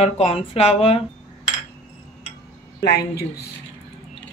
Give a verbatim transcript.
और cornflour, lime juice.